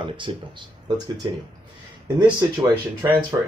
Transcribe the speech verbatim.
signals. Let's continue. In this situation, transfer